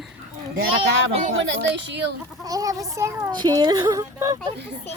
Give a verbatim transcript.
Dera ka, magkuha ko. I have a shield. Shield?